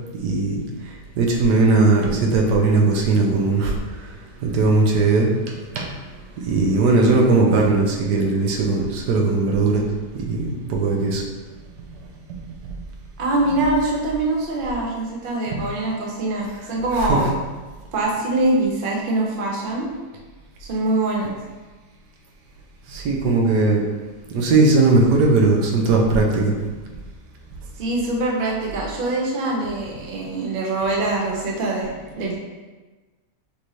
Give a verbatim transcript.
Y de hecho me dio una receta de Paulina Cocina, como no, no tengo mucha idea. Y bueno, yo no como carne, así que le hice solo con verduras y un poco de queso. Ah, mirá, yo también uso las recetas de Paulina Cocina. Son como fáciles y sabes que no fallan. Son muy buenas. Sí, como que, no sé si son las mejores, pero son todas prácticas. Sí, súper prácticas. Yo de ella le, eh, le robé la receta de, del